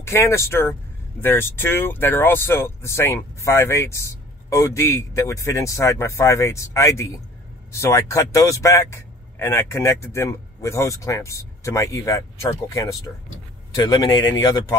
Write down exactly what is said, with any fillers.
canister, there's two that are also the same five eighths O D that would fit inside my five eighths I D. So I cut those back and I connected them with hose clamps to my E VAT charcoal canister to eliminate any other problems.